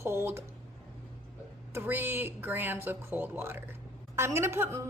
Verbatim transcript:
hold three grams of cold water. I'm gonna put